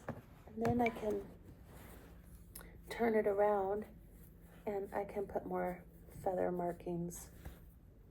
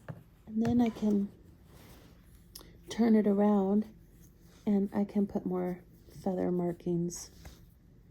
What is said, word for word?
And then I can turn it around and I can put more feather markings